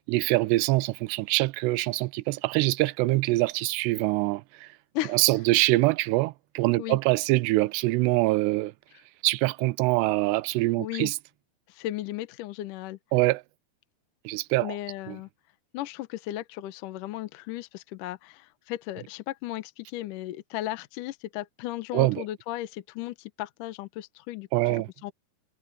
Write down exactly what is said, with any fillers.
l'effervescence en fonction de chaque, heu, chanson qui passe. Après j'espère quand même que les artistes suivent un un sorte de schéma, tu vois? Pour ne pas Oui. passer du absolument, heu, super content à absolument Oui, triste. c'est millimétré en général. Ouais, j'espère, hein, Mais parce que heu, non, je trouve que c'est là que tu ressens vraiment le plus parce que, bah, en fait, heu, je sais pas comment expliquer, mais tu as l'artiste et tu as plein de gens ouais, bah, autour de toi et c'est tout le monde qui partage un peu ce truc, du coup tu le ouais. ressens.